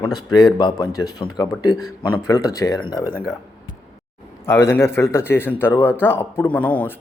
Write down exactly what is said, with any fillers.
Sprayer బాగా పనిచేస్తుంది కాబట్టి మనం ఫిల్టర్ చేయాలండి. ఆ విధంగా ఆ విధంగా ఫిల్టర్ చేసిన తర్వాత అప్పుడు మనం